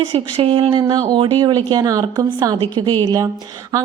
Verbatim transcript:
ശിക്ഷയിൽ നിന്ന് ഓടി ഒളിക്കാൻ ആർക്കും സാധിക്കുകയില്ല.